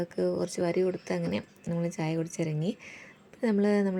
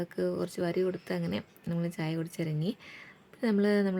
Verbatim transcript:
കുറച്ച് വരി കൊടുത്ത് അങ്ങനെ നമ്മൾ ചായ കുടിച്ചിറങ്ങി. നമ്മൾ നമ്മൾ